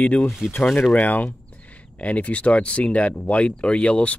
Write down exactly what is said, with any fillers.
you do, you turn it around, and if you start seeing that white or yellow spot